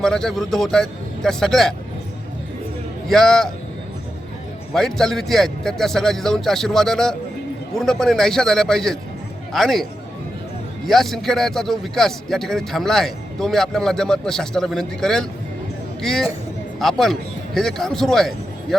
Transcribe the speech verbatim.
मनाच्या विरुद्ध होत आहेत त्या सगळ्या या वाईट चालीरीती आहेत त्या त्या सगळ्या जिजाऊंच्या आशीर्वादानं पूर्णपणे नाहीशा झाल्या पाहिजेत आणि या सिंदखेडचा जो विकास या ठिकाणी थांबला आहे तो मी आपल्या माध्यमातून शासनाला विनंती करेल की आपण हे जे काम सुरू आहे